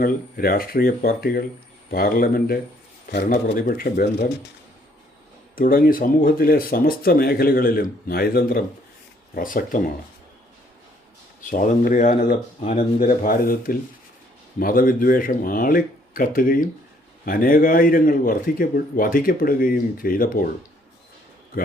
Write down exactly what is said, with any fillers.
രാഷ്ട്രീയ പാർട്ടികൾ, പാർലമെൻറ്റ്, ഭരണപ്രതിപക്ഷ ബന്ധം തുടങ്ങി സമൂഹത്തിലെ സമസ്ത മേഖലകളിലും നയതന്ത്രം പ്രസക്തമാണ്. സ്വാതന്ത്ര്യാനന്ത ആനന്തര ഭാരതത്തിൽ മതവിദ്വേഷം ആളിക്കത്തുകയും അനേകായിരങ്ങൾ വർദ്ധിക്കപ്പെ വധിക്കപ്പെടുകയും ചെയ്തപ്പോൾ